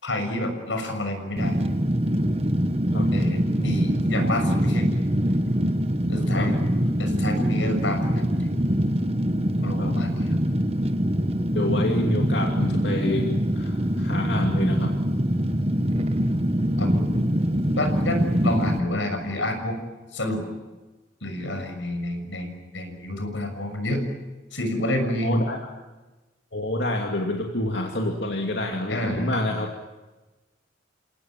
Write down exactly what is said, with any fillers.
ภัยที่แบบเราทำอะไรมันไม่ได้ครับเออมีอย่างล่าสุดเช่นแต่สุดท้ายแต่สุดท้ายพวกนี้ก็ตามมาจริงเราประมาณนี้ครับเดี๋ยวไว้มีโอกาสจะไปหาอ่านเลยนะครับครับก็ก็ลองอ่านดูก็ได้ครับหรืออ่านพวกสรุปหรืออะไรในในในในยูทูบนะเพราะมันเยอะสี่สิบกว่าเล่มเองโอ้ได้โอ้ได้ครับเดี๋ยวไปดูหาสรุปอะไรก็ได้ครับขอบคุณมากนะครับ